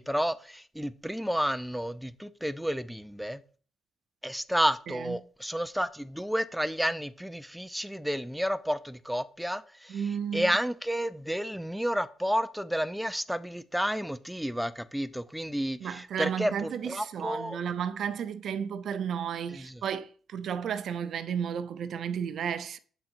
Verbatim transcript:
però il primo anno di tutte e due le bimbe è Sì. stato, sono stati due tra gli anni più difficili del mio rapporto di coppia e Mm, anche del mio rapporto, della mia stabilità emotiva, capito? Quindi, ma tra la perché mancanza di sonno, purtroppo... la mancanza di tempo per noi, es- poi purtroppo la stiamo vivendo in modo completamente diverso.